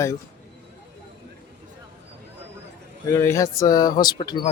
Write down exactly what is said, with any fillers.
ह्याच हॉस्पिटल